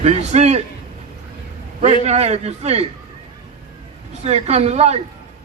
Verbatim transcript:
Do you see it? Raise your hand if you see it. You see it come to life.